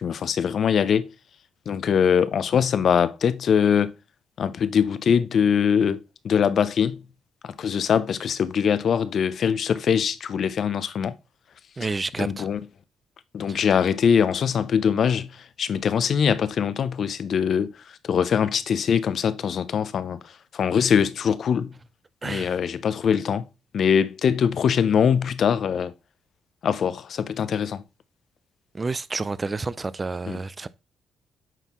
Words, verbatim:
Je me forçais vraiment à y aller. Donc, euh, en soi, ça m'a peut-être euh, un peu dégoûté de, de la batterie à cause de ça, parce que c'est obligatoire de faire du solfège si tu voulais faire un instrument. Oui, je Donc capte. bon, donc j'ai arrêté. Et en soi, c'est un peu dommage. Je m'étais renseigné il n'y a pas très longtemps pour essayer de, de refaire un petit essai comme ça de temps en temps. Enfin, enfin en vrai, c'est c'est toujours cool. Mais euh, j'ai pas trouvé le temps. Mais peut-être prochainement ou plus tard, euh, à voir. Ça peut être intéressant. Oui, c'est toujours intéressant de faire de Mm. la, de faire